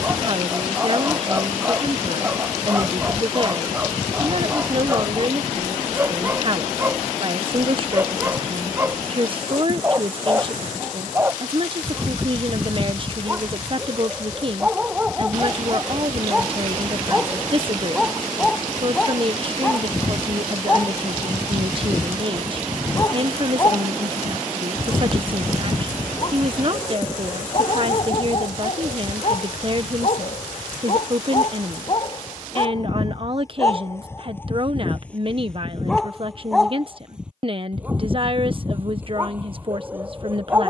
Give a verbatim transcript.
fare relativamente tanto in più come di decorare. Allora io sono wondering if you can help by a single stroke of the pen to restore to its ancient existence. As much as the conclusion of the marriage treaty was acceptable to the king, as much were all the military enterprises disagreed, both from the extreme difficulty of the undertaking in which he was engaged, and from his own incapacity for such a single action. He was not, therefore, surprised to hear that Buckingham had declared himself his open enemy, and on all occasions had thrown out many violent reflections against him. Ferdinand, desirous of withdrawing his forces from the palace,